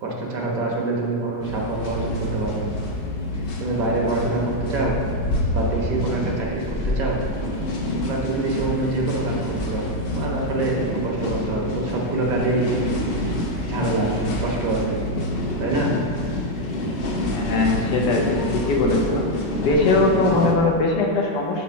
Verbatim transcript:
কষ্ট ছাড়া তো আসলে তুমি কোনো সাফল্য অর্জন করতে পারবে না। তুমি বাইরে পড়াশোনা করতে চাও বা দেশে কোনো একটা চাকরি করতে চাও বা তুমি দেশে অন্য যে কোনো কাজ করতে চাও, আর আসলে কষ্ট করতে হবে। তো সবগুলো কাজে ঝামেলা কষ্ট হবে, তাই না? হ্যাঁ সেটাই ঠিকই বলেছো। দেশেও তো মনে করো বেশি একটা সমস্যা